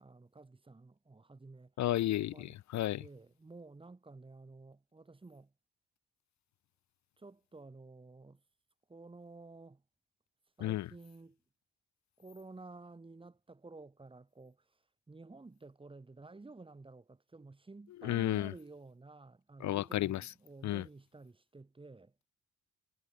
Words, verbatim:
あの和樹さんをはじめあ、いえいは、え、はい。でもうなんかね、あの私もちょっとあのこの最うん。近コロナになった頃からこう日本ってこれで大丈夫なんだろうかとちょっともう心うん。配になるようなああ、のわ事件かります。をうん。目にしたりしてて、